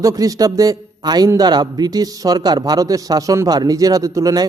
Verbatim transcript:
খ্রিস্টাব্দে আইন দ্বারা ব্রিটিশ সরকার ভারতের শাসনভার নিজের হাতে তুলে নেয়